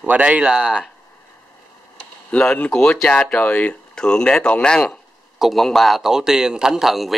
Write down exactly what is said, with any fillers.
Và đây là lệnh của Cha Trời Thượng Đế Toàn Năng cùng ông bà tổ tiên thánh thần